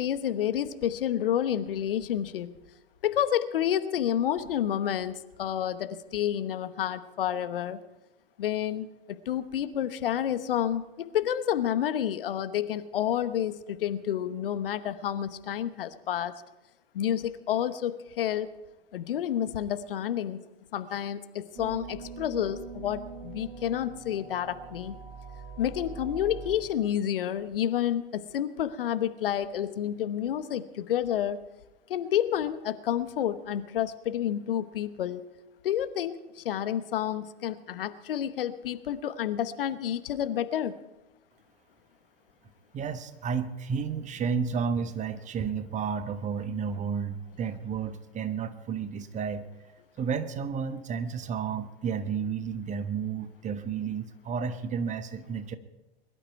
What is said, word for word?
plays a very special role in relationship because it creates the emotional moments uh, that stay in our heart forever. When uh, two people share a song, it becomes a memory uh, they can always return to no matter how much time has passed. Music also helps during misunderstandings. Sometimes a song expresses what we cannot say directly, making communication easier. Even a simple habit like listening to music together can deepen a comfort and trust between two people. Do you think sharing songs can actually help people to understand each other better? Yes, I think sharing song is like sharing a part of our inner world that words cannot fully describe. So when someone sends a song, they are revealing their mood, their feelings, or a hidden message in a journey.